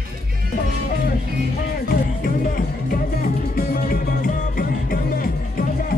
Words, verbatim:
(no speech)